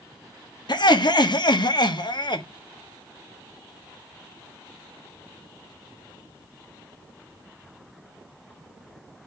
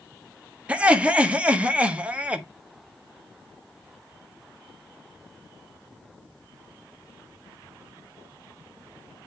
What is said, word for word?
(no speech)